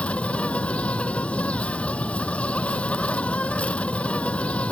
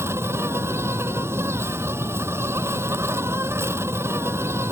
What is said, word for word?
(no speech)